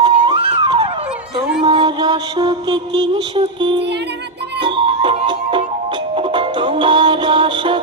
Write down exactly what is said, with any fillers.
তোমার রসকে কিংসুকে তোমার রস